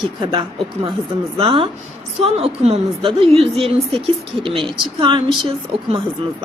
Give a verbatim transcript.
dakikada okuma hızımıza. Son okumamızda da yüz yirmi sekiz kelimeye çıkarmışız okuma hızımızda.